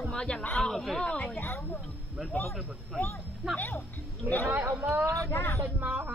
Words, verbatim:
Mà dành là ông ơi. Bên có cái bịch này. Nè. Mày ơi ông ơi, tình mò